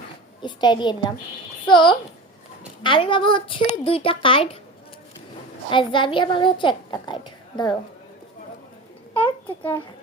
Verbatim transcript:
Style দিয়ে দিলাম। So আমি পাবো হচ্ছে দুইটা কার্ড আর জাবিয়া পাবে হচ্ছে একটা কার্ড। ধরো একটা